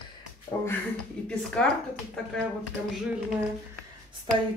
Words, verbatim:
И пескарка тут такая вот прям жирная стоит.